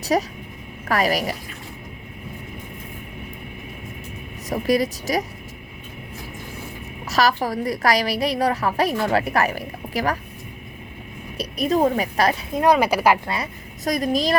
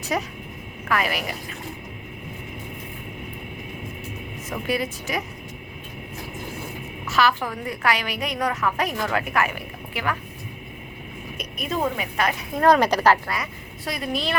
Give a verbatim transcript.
வச்சு காய வைங்க. ஸோ பிரிச்சுட்டு ஹாஃபை வந்து காய வைங்க, இன்னொரு ஹாஃபை இன்னொரு வாட்டி காய வைங்க. ஓகேவா? இது ஒரு மெத்தட். இன்னொரு மெத்தட் காட்டுறேன். ஸோ இது நீளம்